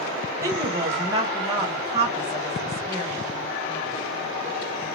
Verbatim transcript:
I think it was knocking out copies of his experience.